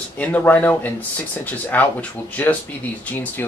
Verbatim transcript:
in the Rhino and six inches out, which will just be these Genestealer